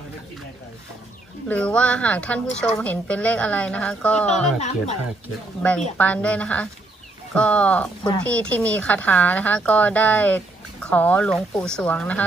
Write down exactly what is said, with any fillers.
หรือว่าหากท่านผู้ชมเห็นเป็นเลขอะไรนะคะก็แบ่งปันด้วยนะคะก็คุณพี่ที่มีคาถานะคะก็ได้ขอหลวงปู่สวงนะคะ